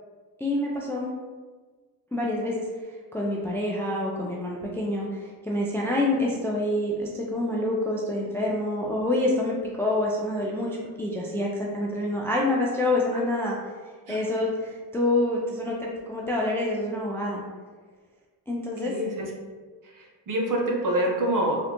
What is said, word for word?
Y me pasó varias veces con mi pareja o con mi hermano pequeño que me decían, ay, estoy, estoy como maluco, estoy enfermo, o uy, esto me picó, o esto me duele mucho. Y yo hacía exactamente lo mismo, ay, no hagas show, eso no es nada, eso, tú, eso no te, ¿cómo te va a doler eso? Eso es una bobada. Sí, Entonces, es bien fuerte poder como